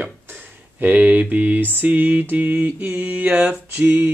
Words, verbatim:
A, B, C, D, E, F, G.